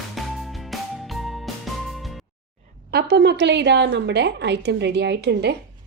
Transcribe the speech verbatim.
അപ്പോൾ മക്കളെ ഇതാ നമ്മുടെ ഐറ്റം റെഡി ആയിട്ടുണ്ട്.